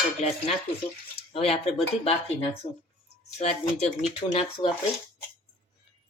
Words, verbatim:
એક ગ્લાસ નાખું છું. હવે આપણે બધી બાફી નાખશું. સ્વાદ મુજબ મીઠું નાખશું આપણે.